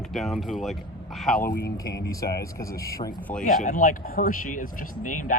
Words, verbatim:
down to like Halloween candy size because of shrinkflation. Yeah, and like Hershey is just named